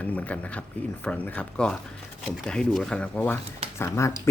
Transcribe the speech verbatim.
อันนี้เหมือนกันนะครับที่อินฟรอนต์นะครับก็ผมจะให้ดูแล้วกันนะเพราะว่าสามารถ